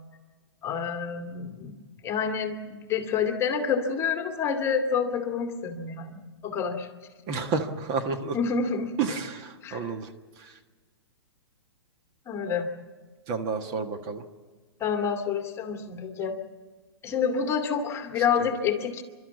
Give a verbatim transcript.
Emm, yani, de söylediklerine katılıyorum. Sadece sana takılmak istedim yani. O kadar. Anladım. Anladım. Öyle. Bir tane daha sor bakalım. Bir tane daha soru istiyor musun peki? Şimdi bu da çok birazcık İstiyorum. etik